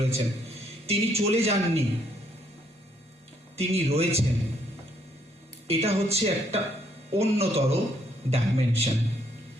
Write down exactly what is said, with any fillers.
রয়েছেন। তিনি চলে যাননি, তিনি রয়েছেন। এটা হচ্ছে একটা অন্যতর ডাইমেনশন।